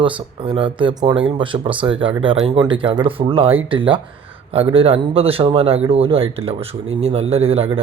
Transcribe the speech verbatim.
ദിവസം അതിനകത്ത് എപ്പോൾ വേണമെങ്കിലും പശു പ്രസവിക്കാം. അകിട് ഇറങ്ങിക്കൊണ്ടിരിക്കുക. അകിട് ഫുള്ളായിട്ടില്ല. അകിട് ഒരു അൻപത് ശതമാനം അകിട് പോലും ആയിട്ടില്ല പശുവിന്. ഇനി നല്ല രീതിയിൽ അകിട്